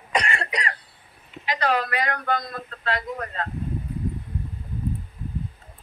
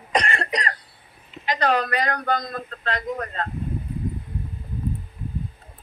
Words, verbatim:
Ano, meron bang magtatago? Wala.